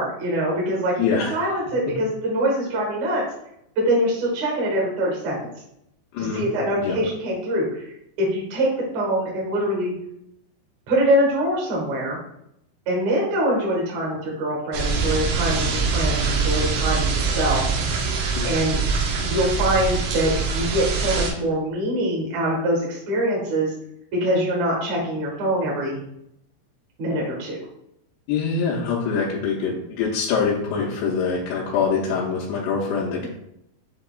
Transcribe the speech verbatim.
you know, because, like, you can Yeah. silence it because the noises drive you nuts, but then you're still checking it every thirty seconds to see if Mhm. that Yep. notification came through. If you take the phone and literally put it in a drawer somewhere and then go enjoy the time with your girlfriend, enjoy the time with your friends, enjoy the time with yourself, and you'll find that you get so much more meaning out of those experiences because you're not checking your phone every minute or two. Yeah, yeah, and hopefully that could be a good good starting point for the kinda quality time with my girlfriend that